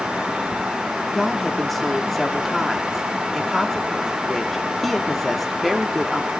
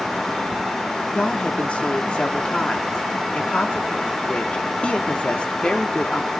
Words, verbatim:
God had been sold several times, in consequence of which he had possessed very good opportunities